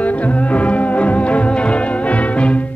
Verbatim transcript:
(no speech)